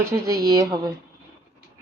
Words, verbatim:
যে ইয়ে হবে।